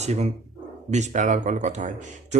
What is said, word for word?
এবং বিষ প্যারাল করলে কথা হয়।